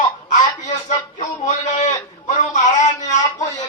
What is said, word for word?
आप ये सब क्यों भूल गए? गुरु महाराज ने आपको ये